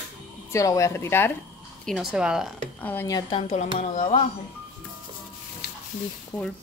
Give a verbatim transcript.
yo la voy a retirar y no se va a dañar tanto la mano de abajo. Disculpe.